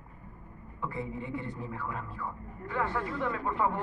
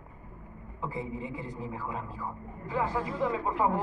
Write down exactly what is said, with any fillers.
Ok, diré que eres mi mejor amigo. Flash, ayúdame, por favor.